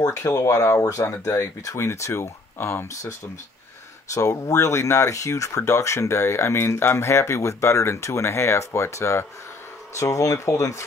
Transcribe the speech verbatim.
four kilowatt hours on a day between the two um, systems. So really not a huge production day. I mean, I'm happy with better than two and a half, but uh, so we've only pulled in